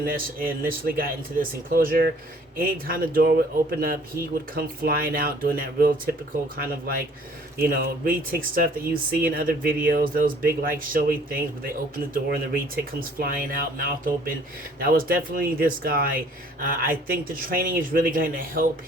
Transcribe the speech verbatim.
initially got into this enclosure, anytime the door would open up, he would come flying out doing that real typical kind of like, you know, reed tick stuff that you see in other videos, those big like showy things where they open the door and the reed tick comes flying out, mouth open. That was definitely this guy. Uh, I think the training is really going to help